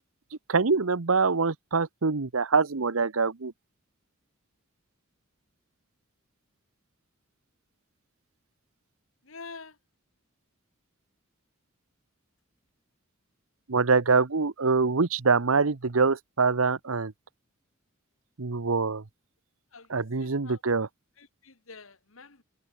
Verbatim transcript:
Can you remember one past story that has Mother Gagu? Yeah. Mother Gagu, a witch that married the girl's father and he was Oh, you see abusing the how girl. creepy the man.